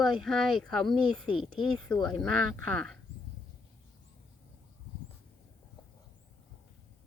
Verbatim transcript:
ช่วยให้เขามีสีที่สวยมากค่ะ